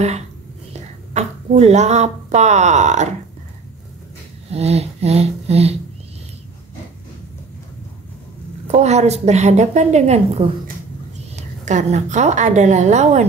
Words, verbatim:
Aku lapar. Kau harus berhadapan denganku, karena kau adalah lawan